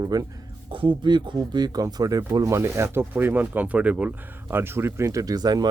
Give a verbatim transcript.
করবেন। খুবই খুবই কমফোর্টেবল, মানে এত পরিমাণ কমফোর্টেবল। আর ঝুরি প্রিন্টের ডিজাইন